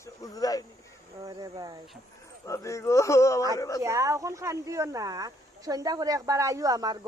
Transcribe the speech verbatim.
ওরে ভাই আচ্ছা এখন খান দিও না সন্ধ্যা করে একবার আইও আমার